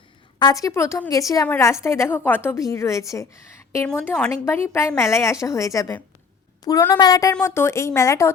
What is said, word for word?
আজকে প্রথম গেছিলাম, আমার রাস্তায় দেখো কত ভিড় রয়েছে। এর মধ্যে অনেকবারই প্রায় মেলায় আসা হয়ে যাবে। পুরনো মেলাটার মতো এই মেলাটাও